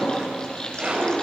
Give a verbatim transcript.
(no speech)